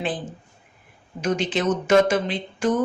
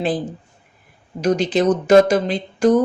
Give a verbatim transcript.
নেই। দুদিকে উদ্যত মৃত্যু,